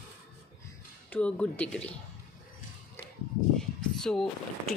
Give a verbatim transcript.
to a good degree. So